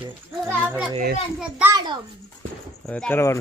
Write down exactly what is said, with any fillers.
હવે કરવાનું